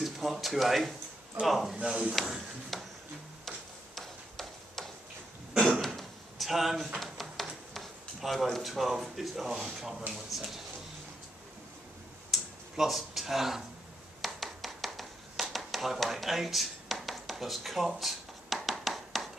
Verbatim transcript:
This is part two A. Oh no. Tan pi by twelve is, oh, I can't remember what it said. Plus tan pi by eight plus cot